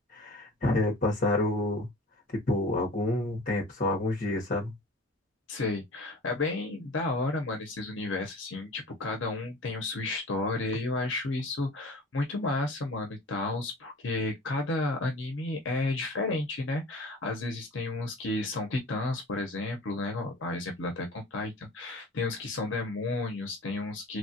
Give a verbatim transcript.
É, passaram, tipo, algum tempo, são alguns dias, sabe? Sei. É bem da hora, mano, esses universos, assim, tipo, cada um tem a sua história, e eu acho isso muito massa, mano, e tal, porque cada anime é diferente, né? Às vezes tem uns que são titãs, por exemplo, né? A exemplo da Attack on Titan, tem uns que são demônios, tem uns que